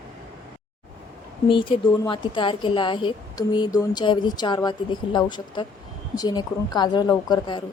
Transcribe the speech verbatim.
मी इथे दोन वाती तयार केल्या आहेत. तुम्ही दोनच्या ऐवजी चार वाती देखील लावू शकतात, जेणेकरून काजळ लवकर तयार होते.